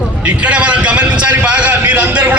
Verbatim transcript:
ఇక్కడ మనం గమనించాలి బాగా, మీరందరూ